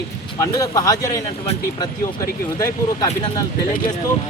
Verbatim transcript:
పండుగకు హాజరైనటువంటి ప్రతి ఒక్కరికి హృదయపూర్వక అభినందనలు తెలియజేస్తూ